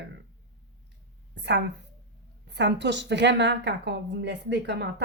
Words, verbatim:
ça me, ça me touche vraiment quand on, vous me laissez des commentaires.